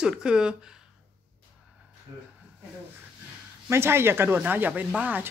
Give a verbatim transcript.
สุดคือไม่ใช่อย่ากระโดดนะอย่าเป็นบ้า